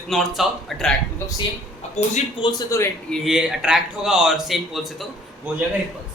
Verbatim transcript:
North south attract, मतलब same opposite pole से तो ये अट्रैक्ट होगा और सेम पोल से तो वो हो जाएगा रिपल्स।